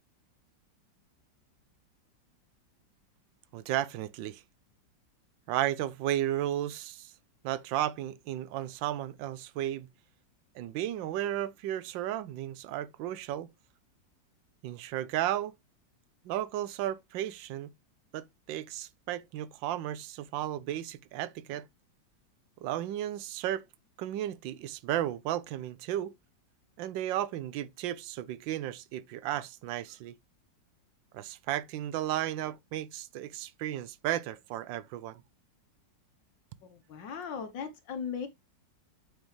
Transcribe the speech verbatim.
Oh, definitely. Right of way rules, not dropping in on someone else's wave, and being aware of your surroundings are crucial. In Siargao, locals are patient, but they expect newcomers to follow basic etiquette. La Union's surf community is very welcoming too, and they often give tips to beginners if you ask nicely. Respecting the lineup makes the experience better for everyone. Oh, wow, that's a make